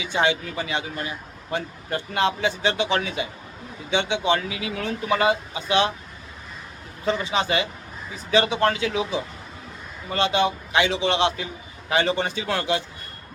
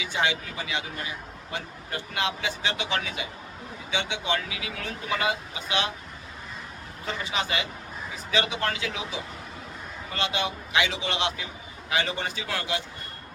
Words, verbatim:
आहे तुम्ही पण अजून म्हणे, पण प्रश्न आपल्या सिद्धार्थ कॉलनीचा आहे. सिद्धार्थ कॉलनीनी मिळून तुम्हाला असा दुसरा प्रश्न असा आहे की सिद्धार्थ कॉलनीचे लोक, तुम्हाला आता काही लोक ओळख असतील, काही लोक नसतील पण ओळखत,